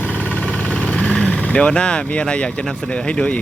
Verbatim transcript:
เดี๋ยวหน้ามีอะไรอยากจะนำเสนอให้ดูอีก